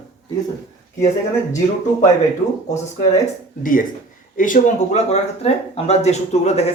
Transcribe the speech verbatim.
ঠিক আছে কি আছে এখানে zero two pi by two cos square x dx. এইসব অঙ্কগুলো করার ক্ষেত্রে আমরা যে সূত্রগুলো দেখে